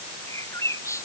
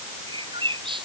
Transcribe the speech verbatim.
(no speech)